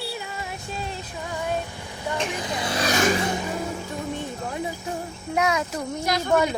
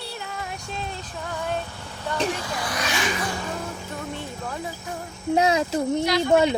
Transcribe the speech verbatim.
শেষ হয় তবে কেমন তুমি বলো তো না তুমি বলো।